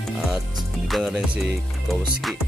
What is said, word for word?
at dengerin si Kowski.